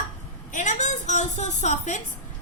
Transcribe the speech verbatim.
Enamel's also softens